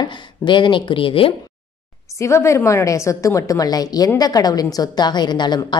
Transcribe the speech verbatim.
வேதனைக்குரியது. சிவபெருமானுடைய சொத்து மட்டுமல்ல, எந்த கடவுளின் சொத்தாக இருந்தாலும்